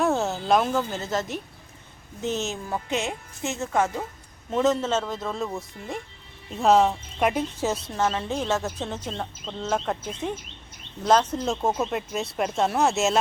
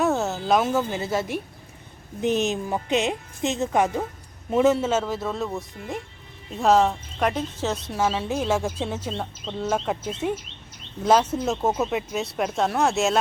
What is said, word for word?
లవంగం మిరజాది. ఇది మొక్కే, తీగ కాదు. మూడు వందల అరవై ఐదు రోజులు పూస్తుంది. ఇక కటింగ్స్ చేస్తున్నానండి. ఇలాగ చిన్న చిన్న పుల్ల కట్ చేసి గ్లాసుల్లో కోకోపెట్ వేసి పెడతాను. అది ఎలా